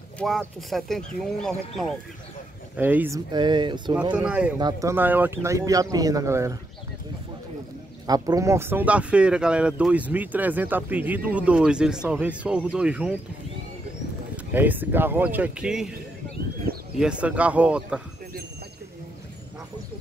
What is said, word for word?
quatro, setenta e um, noventa e nove. É, é o seu Natanael. nome? Natanael aqui na Ibiapina, galera. A promoção da feira, galera, dois mil e trezentos a pedido os dois. Ele só vende só os dois juntos. É esse garrote aqui e essa garrota.